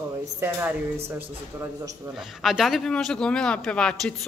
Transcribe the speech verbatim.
scenariju i sve što se to radi, zašto da ne. A da li bi možda glumila pevačicu?